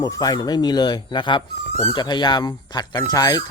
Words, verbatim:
หมดไฟเนี่ยไม่มีเลยนะครับผมจะพยายามผัดกันใช้